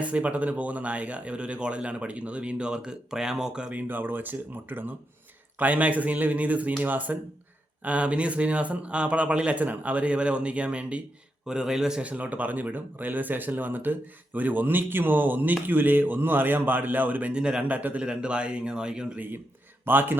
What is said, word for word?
S I പട്ടത്തിന് പോകുന്ന നായിക ഇവരൊരു കോളേജിലാണ് പഠിക്കുന്നത്. വീണ്ടും അവർക്ക് പ്രേമമൊക്കെ വീണ്ടും അവിടെ വെച്ച് മുട്ടിടുന്നു. ക്ലൈമാക്സ് സീനിൽ വിനീത് ശ്രീനിവാസൻ വിനീത് ശ്രീനിവാസൻ പള്ളിയിലെ അച്ഛനാണ്. അവർ ഇവരെ ഒന്നിക്കാൻ വേണ്ടി ഒരു റെയിൽവേ സ്റ്റേഷനിലോട്ട് പറഞ്ഞു വിടും. റെയിൽവേ സ്റ്റേഷനിൽ വന്നിട്ട് ഇവർ ഒന്നിക്കുമോ ഒന്നിക്കൂലേ ഒന്നും അറിയാൻ പാടില്ല. ഒരു ബെഞ്ചിൻ്റെ രണ്ടറ്റത്തിൽ രണ്ട് വായ ഇങ്ങനെ നോക്കിക്കൊണ്ടിരിക്കും. ബാക്കി